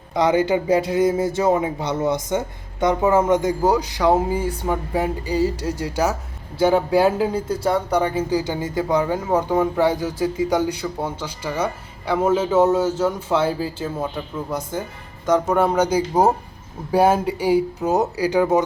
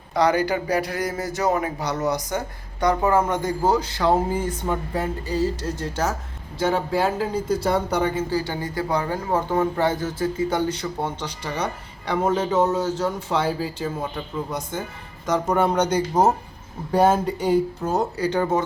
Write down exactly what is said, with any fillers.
আর এটার ব্যাটারি এমএজও অনেক ভালো আছে। তারপর আমরা দেখব Xiaomi স্মার্ট ব্যান্ড এইট, যেটা যারা ব্যান্ডে নিতে চান তারা কিন্তু এটা নিতে পারবেন। বর্তমান প্রাইস হচ্ছে তেতাল্লিশশো পঞ্চাশ টাকা। AMOLED always on five eight M waterproof আছে। তারপর আমরা দেখব ব্যান্ড এইট প্রো, এটার